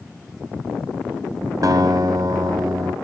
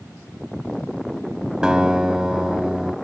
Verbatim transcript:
(no speech)